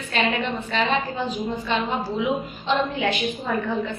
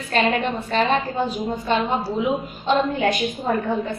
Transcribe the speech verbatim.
Canada का mascara आपके पास जो मस्कारा हो आप बोलो और अपने लैशेस को हल्का हल्का